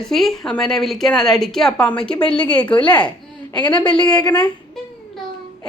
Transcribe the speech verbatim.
എൽഫി അമ്മേനെ വിളിക്കാൻ അത് അടിക്കും. അപ്പം അമ്മയ്ക്ക് ബെല്ല് കേൾക്കും അല്ലേ? എങ്ങനെ ബെല്ല് കേൾക്കണേ?